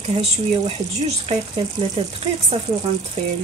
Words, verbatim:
كنشويه واحد جوج دقائق حتى ثلاثة دقائق صافي وغنطفيه.